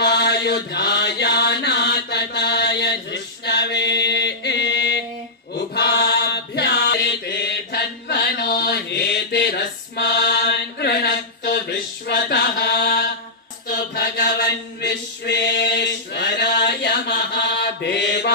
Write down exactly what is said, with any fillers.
आयुधायानातताय धृष्णवे उभाभ्यारिते धन्वनो हेतिरस्मान् गृणक्तु विश्वतः भगवन् विश्वेश्वराय महादेव।